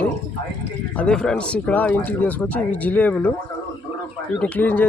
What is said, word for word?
అదే ఫ్రెండ్స్ ఇక్కడ ఇంటికి తీసుకొచ్చి ఇవి జిలేబులు వీటిని క్లీన్ చేసి